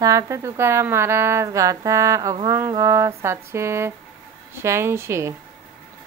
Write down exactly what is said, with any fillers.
सार्थ तुकाराम महाराज गाथा अभंग सातशे शहाऐंशी।